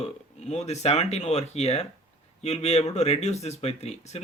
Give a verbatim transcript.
move the seventeen over here, you will be able to reduce this by three.